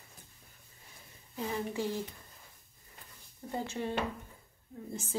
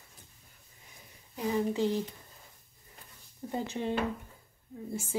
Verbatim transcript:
and the, the bedroom, the